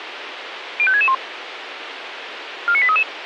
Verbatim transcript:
(no speech)